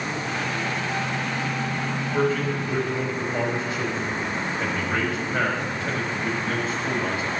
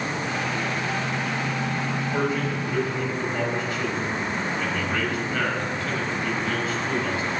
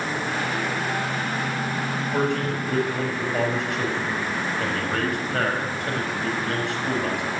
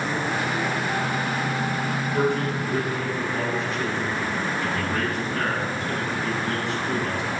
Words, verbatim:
Urgent vehicle departures children have been raped and intended to be the middle school on time.